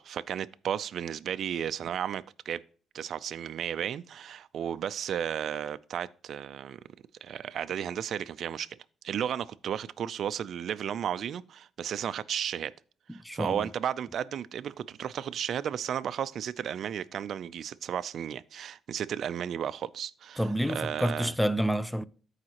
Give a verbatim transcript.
فكانت باص بالنسبة لي ثانوية عامة، كنت جايب تسعة وتسعين من مية باين. وبس آه، بتاعت آه، آه، إعدادي هندسة هي اللي كان فيها مشكلة. اللغة أنا كنت واخد كورس واصل للليفل اللي هم عاوزينه، بس لسه ما خدتش الشهادة. ان شاء فهو الله. أنت بعد ما تقدم وتقبل كنت بتروح تاخد الشهادة، بس أنا بقى خلاص نسيت الألماني، الكلام ده من يجي ست سبع سنين يعني. نسيت الألماني بقى خالص. طب ليه ما فكرتش آه، تقدم على شغل؟